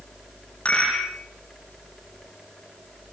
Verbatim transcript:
(no speech)